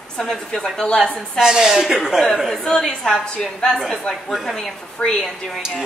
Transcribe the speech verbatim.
sometimes it feels like the less incentive right, the right, facilities right. have to invest because right. like we're yeah. coming in for free and doing it.